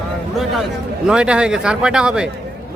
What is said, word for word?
নয়টা হয়ে গেছে। আর কয়টা হবে?